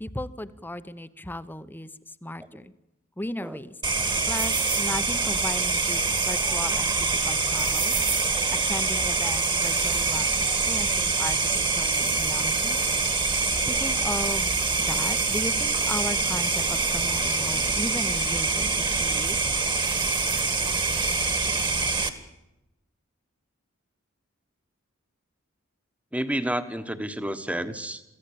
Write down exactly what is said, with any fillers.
people could coordinate travel is smarter, greener ways. Plus, imagine combining this virtual and physical travel, attending events virtually while experiencing architecture in reality. Speaking of that, do you think our concept of commuting will even in unison is unique? Maybe not in traditional sense,